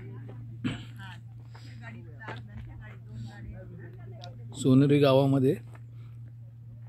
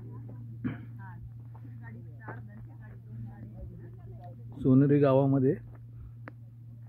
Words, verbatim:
सोनेरी गावामध्ये